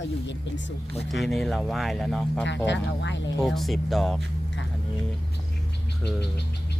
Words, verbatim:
อยู่เย็นเป็นสุขเมื่อกี้นี้เราไหว้แล้วเนาะพระพรหมทูบสิบดอกอันนี้คือ